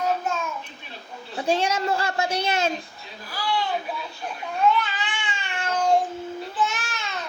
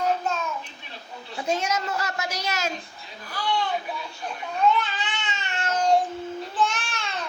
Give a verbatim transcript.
Patingin ang mukha, patingin.